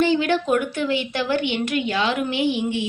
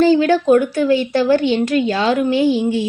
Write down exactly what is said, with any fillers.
உன்னை விட கொடுத்து வைத்தவர் என்று யாருமே இங்கு